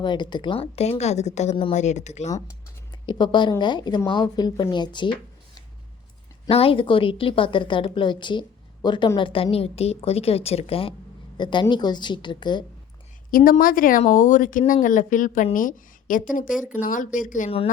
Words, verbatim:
எடுத்துக்கலாம். தேங்காய் அதுக்கு தகுந்த மாதிரி எடுத்துக்கலாம். இப்போ பாருங்கள், இது மாவு ஃபில் பண்ணியாச்சு. நான் இதுக்கு ஒரு இட்லி பாத்திரத்தை அடுப்பில் வச்சு ஒரு டம்ளர் தண்ணி ஊற்றி கொதிக்க வச்சுருக்கேன். இந்த தண்ணி கொதிச்சிட்ருக்கு. இந்த மாதிரி நம்ம ஒவ்வொரு கிண்ணங்களில் ஃபில் பண்ணி எத்தனை பேருக்கு, நாலு பேருக்கு வேணும்னா